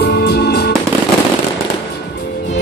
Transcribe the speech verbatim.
(no speech)